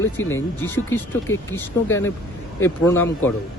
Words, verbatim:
বলেছিলেন যীশু খ্রিস্টকে কৃষ্ণ জ্ঞানে প্রণাম করো।